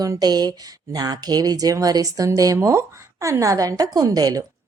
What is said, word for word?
ఉంటే నాకే విజయం వరిస్తుందేమో అన్నదంట కుందేలు.